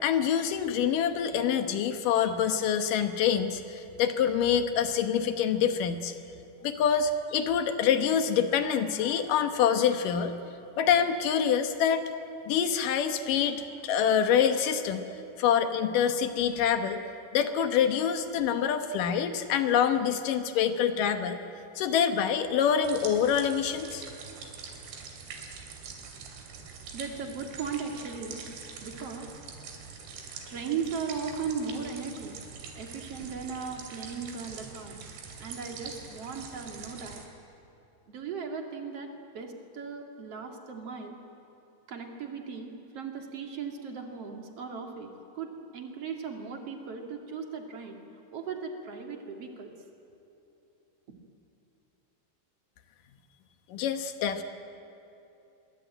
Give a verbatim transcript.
And using renewable energy for buses and trains that could make a significant difference because it would reduce dependency on fossil fuel. But I am curious that these high speed uh, rail system for intercity travel that could reduce the number of flights and long distance vehicle travel, so thereby lowering overall emissions. That's a good point actually, because trains are often more energy efficient than uh, planes and the cars. And I just want to know that. Do you ever think that best uh, last mile connectivity from the stations to the homes or office could encourage some more people to choose the train over the private vehicles? Yes, definitely.